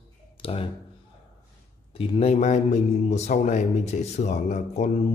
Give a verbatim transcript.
Đây. Thì nay mai mình một sau này mình sẽ sửa là con